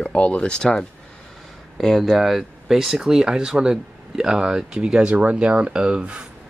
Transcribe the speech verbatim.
all of this time. And uh, basically, I just want to uh, give you guys a rundown of